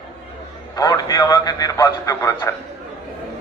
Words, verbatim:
Vote দিয়ে আমাকে নির্বাচিত করেছেন।